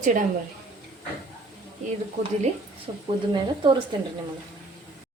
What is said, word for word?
ಚಿಡಂಬರಿ ಇದು ಕುದಿಲಿ ಸ್ವಲ್ಪ ಕುದ್ದ ಮೇಲೆ ತೋರಿಸ್ತೇನೆ ರೀ ನಿಮಗೆ.